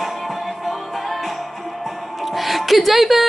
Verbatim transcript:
Cadavers!